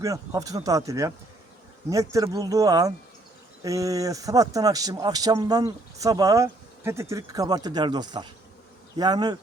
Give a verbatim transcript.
Bugün hafta sonu tatili. Nektari bulduğu an e, sabahtan akşam, akşamdan sabaha petekleri kabarttı değerli dostlar. Yani